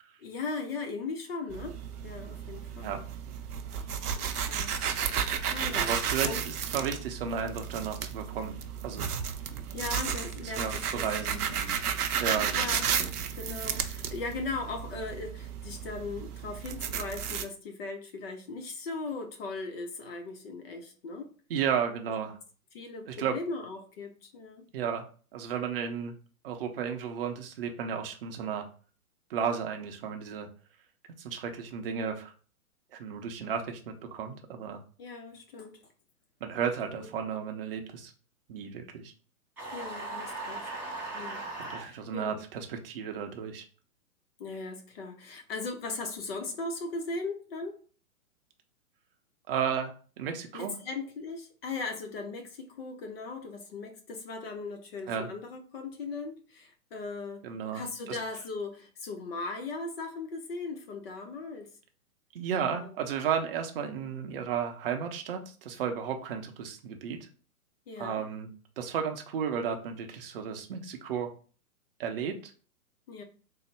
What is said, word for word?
Ja, ja, irgendwie schon, ne? Ja, auf jeden Fall. Ja. Aber vielleicht ist es mal wichtig, so einen Eindruck danach zu bekommen. Also, ja, das, ja. zu reisen. Ja. Ja, genau. Ja, genau, auch äh, dich dann darauf hinzuweisen, dass die Welt vielleicht nicht so toll ist eigentlich in echt, ne? Ja, genau. Dass es viele Ich glaube, Probleme auch gibt, ja. ja, also wenn man in Europa irgendwo wohnt, ist, lebt man ja auch schon in so einer Blase eigentlich, weil man diese ganzen schrecklichen Dinge nur durch die Nachrichten mitbekommt. Aber Ja, stimmt. man hört halt Ja, davon, aber man erlebt es nie wirklich. ja, du hast recht. Mhm. Hat auf jeden Fall so eine Ja. Art Perspektive dadurch. Ja, ja, ist klar. Also, was hast du sonst noch so gesehen dann? Äh, in Mexiko? Letztendlich? Ah ja, also dann Mexiko, genau, du warst in Mex das war dann natürlich 'n Ja, anderer Kontinent. Äh, genau. hast du Das da so so Maya-Sachen gesehen von damals? Ja, Äh, also wir waren erst mal in ihrer Heimatstadt. Das war überhaupt kein Touristengebiet. ja, Ähm, das war ganz cool, weil da hat man wirklich so das Mexiko erlebt. ja.